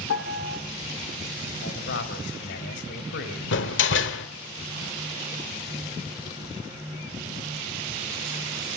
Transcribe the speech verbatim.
All properties unanimously approved.